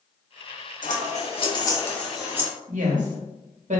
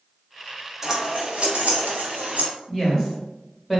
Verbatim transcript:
Yes, but